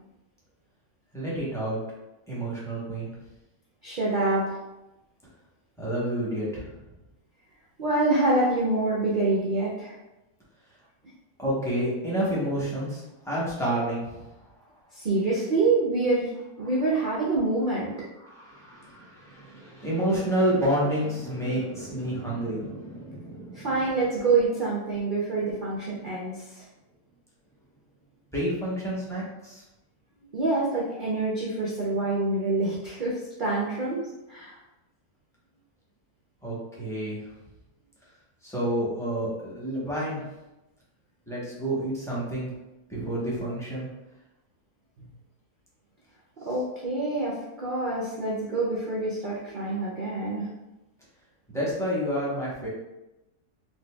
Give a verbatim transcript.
Let it out, emotional queen. Shut up. I love you, idiot. Well, I love you more, bigger idiot. Okay, enough emotions. I'm starving. Seriously? We're we were having a moment. Emotional bondings makes me hungry. Fine, let's go eat something before the function ends. Pre-function snacks? Yes, like energy for surviving relatives tantrums. Okay. So, uh, l- fine. Let's go eat something before the function. Okay, of course. Let's go before we start crying again. That's why you are my